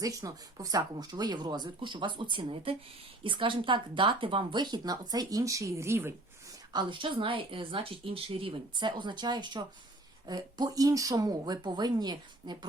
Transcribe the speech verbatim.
фізично, по-всякому, що ви є в розвитку, щоб вас оцінити і, скажімо так, дати вам вихід на оцей інший рівень. Але що знає, значить інший рівень? Це означає, що по-іншому ви повинні